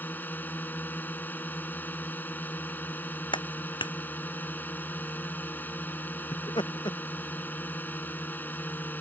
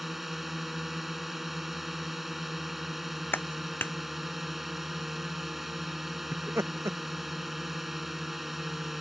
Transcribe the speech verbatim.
(no speech)